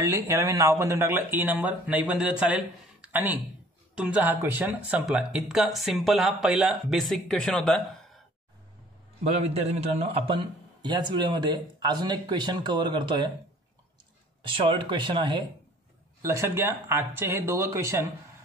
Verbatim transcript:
याला मी नाव पण देऊन टाकलं, ई नंबर नाही पण दिलं चालेल आणि तुमचा हा क्वेश्चन संपला. इतका सिंपल हा पहिला बेसिक क्वेश्चन होता. बघा विद्यार्थी मित्रांनो, आपण याच व्हिडिओमध्ये अजून एक क्वेश्चन कव्हर करतोय. शॉर्ट क्वेश्चन आहे, लक्षात घ्या. आजचे हे दोघं क्वेश्चन